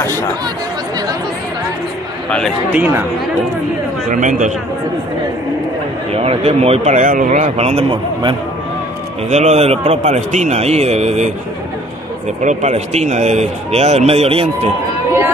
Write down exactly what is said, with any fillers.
Palestina. Oh, tremendo eso. Y ahora que me voy para allá, los lados, ¿para dónde me voy? Bueno, es de lo de lo pro Palestina, ahí, de, de, de, de pro Palestina, de, de, de allá del Medio Oriente.